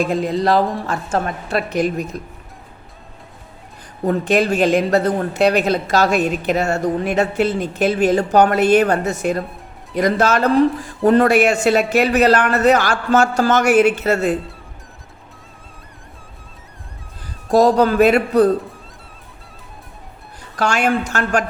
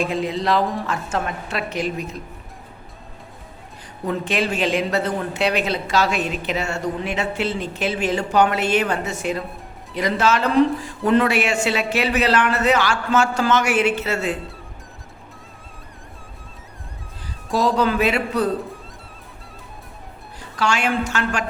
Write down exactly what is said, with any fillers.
எல்லாவும் அர்த்தமற்ற கேள்விகள். உன் கேள்விகள் என்பது உன் தேவைகளுக்காக இருக்கிறது. அது உன்னிடத்தில் நீ கேள்வி எழுப்பாமலேயே வந்து சேரும். இருந்தாலும் உன்னுடைய சில கேள்விகளானது ஆத்மார்த்தமாக இருக்கிறது. கோபம், வெறுப்பு, காயம் தான் பட்ட